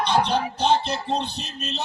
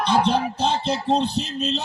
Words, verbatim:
जनता के कुर्सी मिला